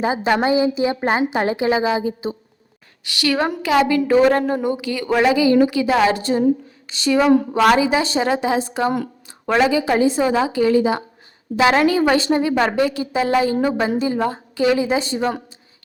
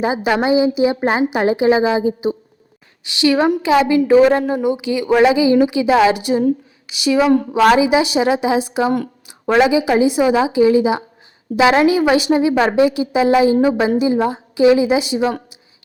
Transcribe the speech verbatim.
ದಮಯಂತಿಯ plan ತಲೆಕೆಳಗಾಗಿತ್ತು. ಶಿವಂ cabin ಡೋರನ್ನು ನೂಕಿ ಒಳಗೆ ಇಣುಕಿದ ಅರ್ಜುನ್, ಶಿವಂ ವಾರಿದ ಶರತ್ has come, ಒಳಗೆ ಕಳಿಸೋದಾ ಕೇಳಿದ. ಧರಣಿ ವೈಷ್ಣವಿ ಬರ್ಬೇಕಿತ್ತಲ್ಲ, ಇನ್ನೂ ಬಂದಿಲ್ವಾ ಕೇಳಿದ ಶಿವಂ.